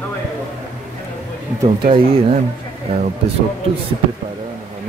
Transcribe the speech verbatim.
Então tá aí, né? É, o pessoal tudo se preparando.